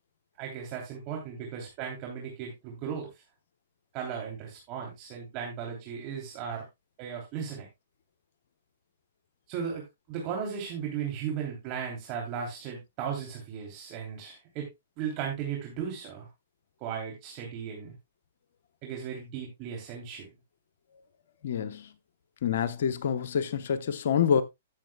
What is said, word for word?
I guess that's important because plants communicate through growth, color, and response, and plant biology is our way of listening. So the, the conversation between human and plants have lasted thousands of years, and it will continue to do so, quiet, steady, and I guess very deeply essential. Yes. And as this conversation stretches onward,